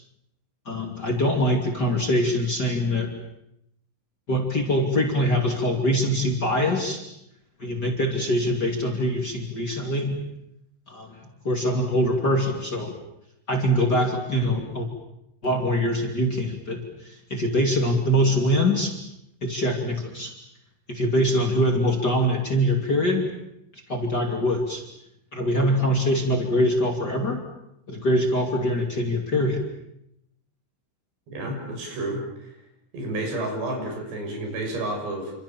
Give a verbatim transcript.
Uh, I don't like the conversation saying that what people frequently have is called recency bias, where you make that decision based on who you've seen recently. Um, of course, I'm an older person, so I can go back, you know, a lot more years than you can. But if you base it on the most wins, it's Jack Nicklaus. If you base it on who had the most dominant ten-year period, it's probably Tiger Woods. But are we having a conversation about the greatest golfer ever, or the greatest golfer during a ten-year period? Yeah, that's true. You can base it off a lot of different things. You can base it off of